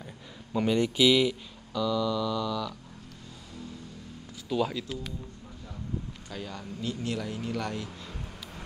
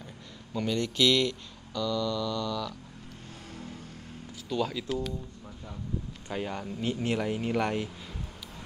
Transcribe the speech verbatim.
memiliki uh, tuah itu semacam kayak nilai-nilai